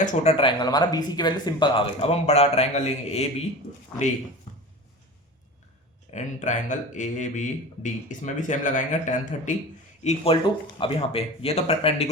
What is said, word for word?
छोटा ट्रायंगल, हमारा B C की वैल्यू सिंपल आ गई। अब हम बड़ा ट्रायंगल लेंगे A B D, in triangle A B D, इसमें भी सेम लगाएंगे टेन थर्टी इक्वल टू, अब यहाँ पे ये तो परपेंडिकुलर